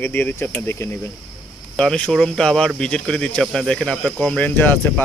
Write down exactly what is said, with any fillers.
দিয়ে দিচ্ছি, আপনারা দেখে নেবেন। তো আমি শোরুমটা আবার ভিজিট করে দিচ্ছি, আপনারা দেখেন আপনার কম রেঞ্জে আছে।